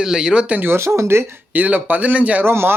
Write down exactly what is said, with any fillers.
இதில் இருபத்தஞ்சி வருஷம் வந்து இதில் பதினஞ்சாயிரரூவா மா